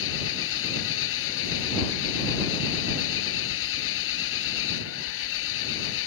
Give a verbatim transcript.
(no speech)